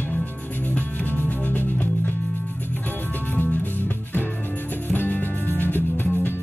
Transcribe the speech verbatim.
(no speech)